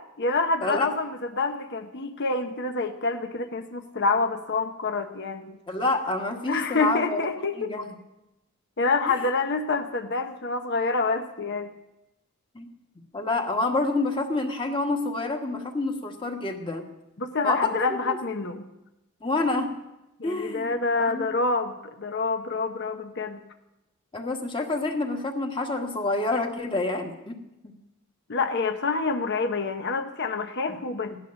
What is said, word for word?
يعني انا لحد دلوقتي اصلا مصدقه ان كان في كائن كده زي الكلب كده كان اسمه استلعوه، بس هو انقرض يعني. لا ما فيش سلعة ولا حاجة. يعني انا لحد الان لسه مصدقه مش وانا صغيره بس يعني. لا وانا برضو كنت بخاف من حاجة وانا صغيرة، كنت بخاف من الصرصار جدا. بصي انا لحد واعتقد الان بخاف منه. وانا يعني ده ده ده رعب، ده رعب رعب رعب بجد. بس مش عارفة ازاي احنا بنخاف من حشرة صغيرة كده يعني. لا هي بصراحه هي مرعبه يعني. انا بصي انا بخاف وب